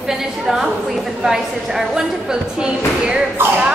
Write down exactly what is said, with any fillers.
To finish it off, we've invited our wonderful team here, staff.